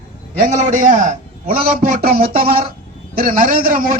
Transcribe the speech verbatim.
எங்களுடைய உலகம் போற்றும் உத்தமர் திரு நரேந்திர மோடி